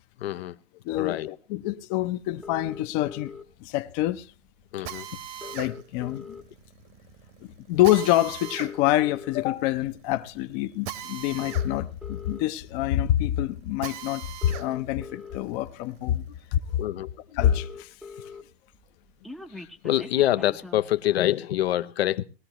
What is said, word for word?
Mm-hmm. So Right. it's only confined to certain sectors, Mm-hmm. like you know those jobs which require your physical presence. Absolutely, they might not. This uh, you know people might not um, benefit the work from home Mm-hmm. culture. You have reached the Well, yeah, that's destination. perfectly right. You are correct.